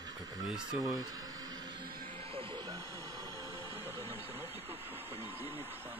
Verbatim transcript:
Как весело. Погода. По данным синоптиков, в понедельник сам